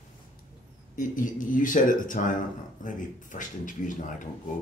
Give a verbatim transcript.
You, you said at the time, maybe first interviews now I don't go